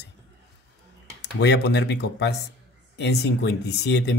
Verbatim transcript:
Voy a poner mi compás en cincuenta y siete